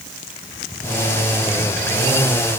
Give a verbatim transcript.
(no speech)